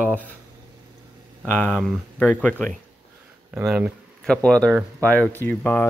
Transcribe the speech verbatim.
off um, very quickly. And then a couple other BioCube mods.